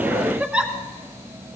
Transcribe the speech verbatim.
(no speech)